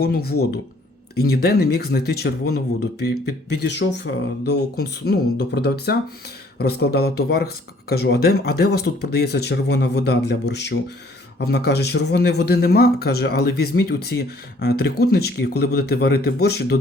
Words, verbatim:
червону воду. І ніде не міг знайти червону воду. Підійшов до, консу... ну, до продавця, розкладала товар, кажу, а де, а де у вас тут продається червона вода для борщу? А вона каже, червоної води нема, каже, але візьміть оці трикутнички, коли будете варити борщ,